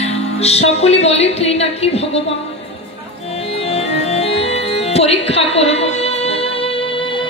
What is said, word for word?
সকলে বলে তুই নাকি ভগবান, পরীক্ষা করব